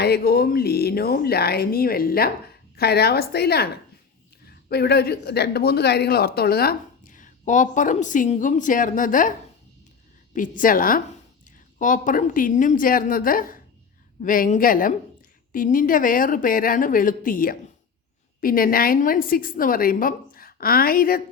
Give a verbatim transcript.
നായകവും ലീനവും ലായനിയും എല്ലാം ഖരാവസ്ഥയിലാണ്. അപ്പോൾ ഇവിടെ ഒരു രണ്ട് മൂന്ന് കാര്യങ്ങൾ ഓർത്തോളുക. കോപ്പറും സിങ്കും ചേർന്നത് പിച്ചള, കോപ്പറും ടിന്നും ചേർന്നത് വെങ്കലം, ടിന്നിൻ്റെ വേറൊരു പേരാണ് വെളുത്തീയം. പിന്നെ നയൻ വൺ സിക്സ് എന്ന് പറയുമ്പം ആയിര